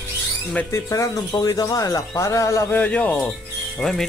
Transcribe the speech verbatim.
Me estoy esperando un poquito más. Las paras las veo yo. A ver, mira.